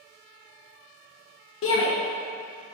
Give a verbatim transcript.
Damn it!